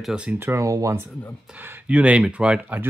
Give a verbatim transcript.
internal ones, you name it, right? I just